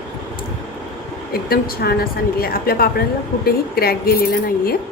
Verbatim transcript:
एकदम छान असा निघाला. आपल्या पापडाला कुठेही क्रॅक गेलेला नाहीये.